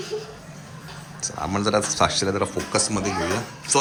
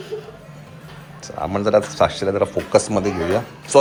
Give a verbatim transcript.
आपण जरा साक्षीला जरा फोकसमध्ये घेऊया.